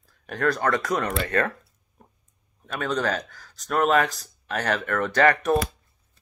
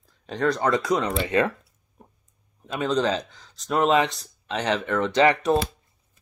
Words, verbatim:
And here's Articuno right here. I mean, look at that. Snorlax. I have Aerodactyl.